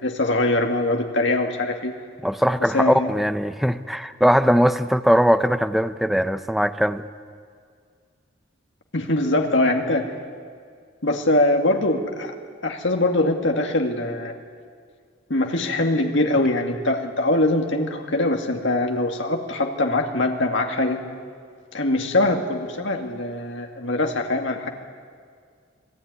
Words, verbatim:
لسه صغير بقى يقعدوا يتريقوا ومش عارف ايه. بصراحة كان بس حقهم يعني. الواحد لما وصل تالتة ورابعة وكده كان بيعمل كده يعني، بس مع الكلام ده. بالظبط اه يعني انت، بس آه، برضو احساس برضو ان انت داخل، آه، مفيش حمل كبير قوي يعني. انت انت اه لازم تنجح وكده، بس انت لو سقطت حتى معاك مادة معاك حاجة، مش شبه مش شبه المدرسة، فاهم؟